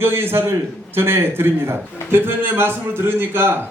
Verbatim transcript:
인사를 전해드립니다. 대표님의 말씀을 들으니까